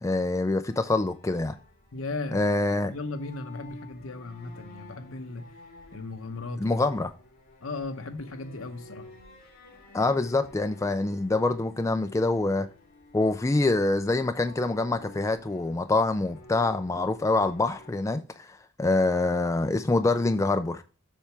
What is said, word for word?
آه، بيبقى فيه تسلق كده يعني. ياه. آه، يلا بينا، انا بحب الحاجات دي قوي عامه، يعني بحب ال- المغامرات وكده. المغامرة. اه اه، بحب الحاجات دي قوي الصراحه. اه بالظبط يعني، فيعني ده برضو ممكن اعمل كده و... وفي آه، زي مكان كده مجمع كافيهات ومطاعم وبتاع معروف قوي على البحر هناك، آه اسمه دارلينج هاربور.